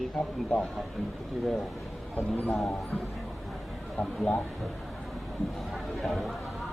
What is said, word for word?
ครับคุณต่อครับเป็นผู้ที่เวลคนนี้มาทำธุระแถว